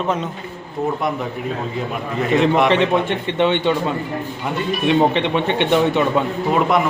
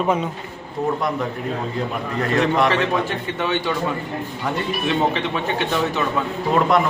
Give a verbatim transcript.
ਤੁਹਾਨੂੰ ਤੋੜ ਭੰਨ ਦਾ ਜਿਹੜੀ ਹੋਈ ਹੈ ਬਣਦੀ ਹੈ। ਤੁਸੀਂ ਮੌਕੇ ਤੇ ਪਹੁੰਚੇ, ਕਿੱਦਾਂ ਹੋਈ ਤੋੜ ਭੰਨ? ਹਾਂਜੀ ਤੁਸੀਂ ਮੌਕੇ ਤੇ ਪਹੁੰਚੇ, ਕਿੱਦਾਂ ਹੋਈ ਤੋੜ ਭੰਨ? ਤੋੜ ਭੰਨ